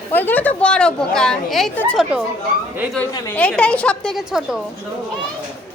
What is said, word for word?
ওইগুলো তো বড় পোকা, এই তো ছোট, এইটাই সব থেকে ছোট।